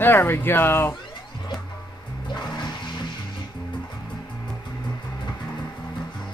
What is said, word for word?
There we go.